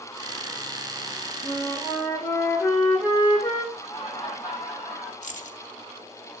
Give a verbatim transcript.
(no speech)